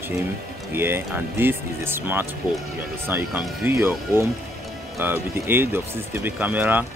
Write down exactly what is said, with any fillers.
gym here, and this is a smart home. You understand? You can view your home uh, with the aid of C C T V camera.